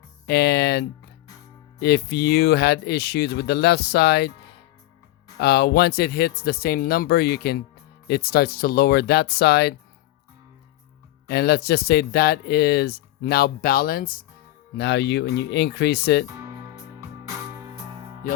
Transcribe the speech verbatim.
And if you had issues with the left side, uh, once it hits the same number, you can it starts to lower that side. And let's just say that is now balanced. Now you when you increase it,